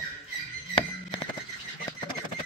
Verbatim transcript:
(no speech)